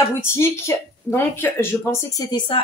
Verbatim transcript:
La boutique, donc je pensais que c'était ça